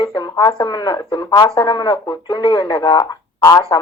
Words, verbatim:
సింహాసమున సింహాసనమున కూర్చుండి ఉండగా ఆ